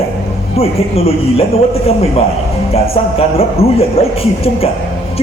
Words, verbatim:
ด้วยเทคโนโลยีและนวัตกรรมใหม่ๆการสร้างการรับรู้อย่างไร้ขีดจำกัด